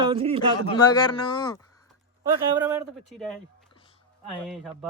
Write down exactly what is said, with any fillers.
ਆਉਂਦੀ ਨਹੀਂ ਲੱਗਦੀ ਮਗਰ ਨੂੰ ਓਏ ਕੈਮਰਾਮੈਨ ਤੋਂ ਪਿੱਛੇ ਰਹਿ ਜੀ ਐ ਸ਼ਾਬਾ